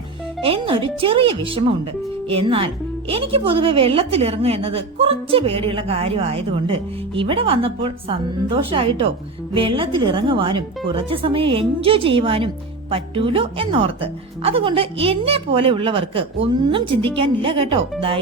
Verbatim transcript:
എന്നൊരു ചെറിയ വിഷമമുണ്ട്. എന്നാൽ എനിക്ക് പൊതുവെ വെള്ളത്തിൽ ഇറങ്ങുക എന്നത് കുറച്ച് പേടിയുള്ള കാര്യമായതുകൊണ്ട് ഇവിടെ വന്നപ്പോൾ സന്തോഷായിട്ടോ വെള്ളത്തിൽ ഇറങ്ങുവാനും കുറച്ചു സമയം എൻജോയ് ചെയ്യുവാനും പറ്റൂലോ എന്നോർത്ത്. അതുകൊണ്ട് എന്നെ പോലെയുള്ളവർക്ക് ഒന്നും ചിന്തിക്കാനില്ല കേട്ടോ.